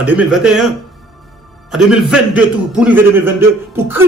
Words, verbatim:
en deux mille vingt et un, en deux mille vingt-deux, pour nous deux mille vingt-deux, pour